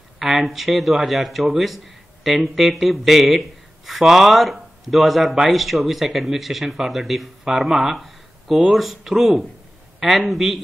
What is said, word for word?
and छह दो हजार चौबीस टेंटेटिव डेट फॉर दो हजार बाईस चौबीस academic session for the D pharma course through an B